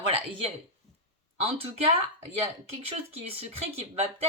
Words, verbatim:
Voilà, il y a, en tout cas, il y a quelque chose qui se crée qui va peut-être